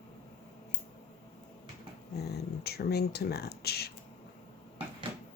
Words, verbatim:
and trimming to match.